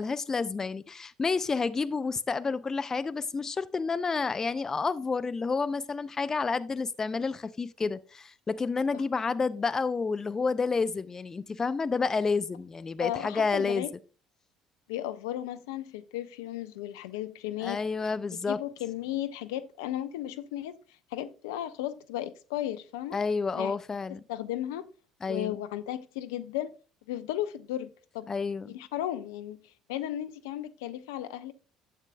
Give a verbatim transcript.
لهاش لازمة يعني. ماشي هجيبه مستقبل وكل حاجة، بس مش شرط ان انا يعني اافور اللي هو مثلا حاجة على قد الاستعمال الخفيف كده. لكن ان انا اجيب عدد بقى واللي هو ده لازم، يعني انت فاهمة، ده بقى لازم يعني بقت اه حاجة حتى لازم. البنات بيأفوروا مثلا في البرفيومز والحاجات الكريمات، ايوه بيجيبوا بالظبط. كمية حاجات. أنا ممكن بشوف ناس حاجات بتبقى خلاص بتبقى اكسباير، فاهمة؟ ايوه اه فعلا فعلا. تستخدمها و... ايوه. وعندها كتير جدا وبيفضلوا في الدرج. طب ايوه. يعني حرام يعني، بعيدا ان انت كمان بتكلفي على اهلك.